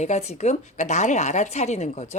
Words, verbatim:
내가 지금 그러니까 나를 알아차리는 거죠.